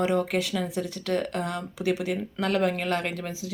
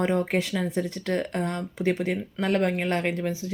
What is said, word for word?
ഓരോ ഒക്കേഷൻ അനുസരിച്ചിട്ട് പുതിയ പുതിയ നല്ല ഭംഗിയുള്ള അറേഞ്ച്മെൻറ്റ്സ്